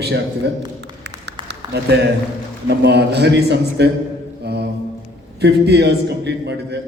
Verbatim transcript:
ಖುಷಿ ಆಗ್ತಿದೆ. ಮತ್ತು ನಮ್ಮ ಲಹರಿ ಸಂಸ್ಥೆ ಫಿಫ್ಟಿ ಇಯರ್ಸ್ ಕಂಪ್ಲೀಟ್ ಮಾಡಿದೆ.